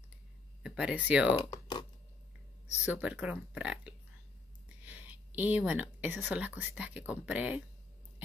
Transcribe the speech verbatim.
me pareció súper comprarlo. Y bueno, esas son las cositas que compré.